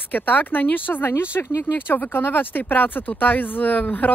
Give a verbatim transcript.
Tak, najniższa z najniższych, nikt nie chciał wykonywać tej pracy tutaj z